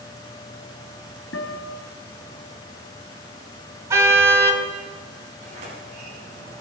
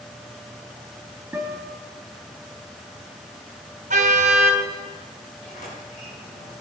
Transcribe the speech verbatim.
(no speech)